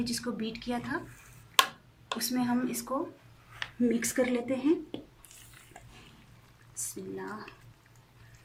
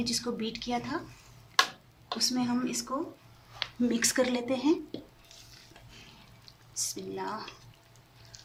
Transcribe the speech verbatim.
जिसको बीट किया था उसमें हम इसको मिक्स कर लेते हैं। बिस्मिल्लाह।